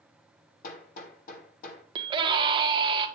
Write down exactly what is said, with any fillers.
(no speech)